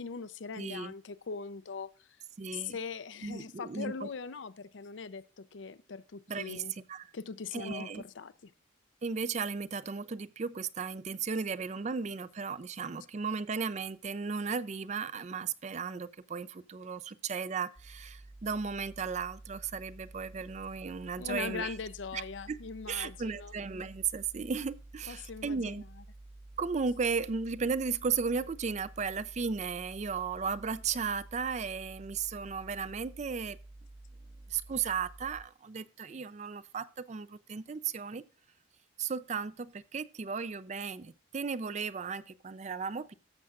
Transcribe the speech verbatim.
uno si rende Sì. anche conto Sì, se mh, fa per l'impo lui o no, perché non è detto che per tutti Bravissima. che tutti siano Ehm, s portati. invece ha limitato molto di più questa intenzione di avere un bambino, però diciamo che momentaneamente non arriva, ma sperando che poi in futuro succeda da un momento all'altro. Sarebbe poi per noi una gioia Una grande immensa. gioia, Una immagino. gioia immensa, sì. Posso E nien immaginare. comunque, mhmm, riprendendo il discorso con mia cugina, poi alla fine io l'ho abbracciata e mi sono veramente, mhmm, scusata. Ho detto: "Io non l'ho fatto con brutte intenzioni, soltanto perché ti voglio bene. Te ne volevo anche quando eravamo pic"